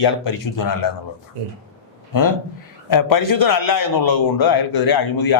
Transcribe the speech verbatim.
ഇയാൾ പരിശുദ്ധനല്ല എന്നുള്ളത്. പരിശുദ്ധനല്ല എന്നുള്ളത് കൊണ്ട് അയാൾക്കെതിരെ അഴിമതി